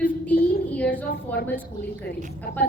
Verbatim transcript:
Fifteen years of formal schooling करी। अपन